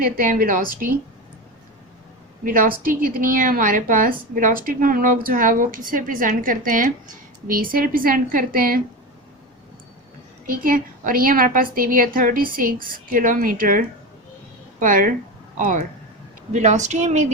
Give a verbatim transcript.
लेते हैं velocity. Velocity कितनी है हमारे पास, वेलोसिटी को हम लोग जो है वो किससे रिप्रेजेंट करते हैं, v से रिप्रेजेंट करते हैं, ठीक है। और ये हमारे पास दी हुई है thirty six kilometre per hour. Velocity हमें